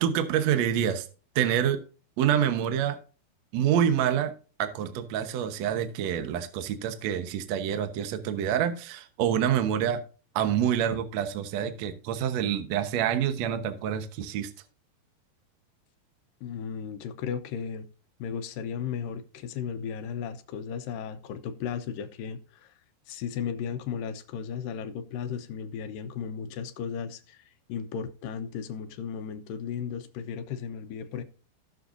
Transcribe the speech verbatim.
¿Tú qué preferirías? ¿Tener una memoria muy mala a corto plazo, o sea, de que las cositas que hiciste ayer o antier se te olvidaran? ¿O una memoria a muy largo plazo, o sea, de que cosas del- de hace años ya no te acuerdas que hiciste? Mm, yo creo que me gustaría mejor que se me olvidaran las cosas a corto plazo, ya que si se me olvidan como las cosas a largo plazo, se me olvidarían como muchas cosas importantes o muchos momentos lindos. Prefiero que se me olvide, por ejemplo.